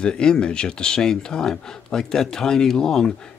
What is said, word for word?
the image at the same time, like that tiny lung